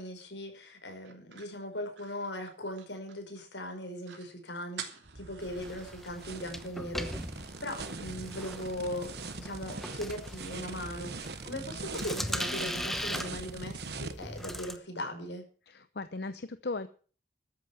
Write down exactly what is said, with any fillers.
amici, ehm, diciamo qualcuno racconti aneddoti strani, ad esempio sui cani, tipo che vedono soltanto in bianco e nero. Però mh, volevo, diciamo, chiederti una mano. Come posso capire se una guida guidata da animali domestici è davvero affidabile? Guarda, innanzitutto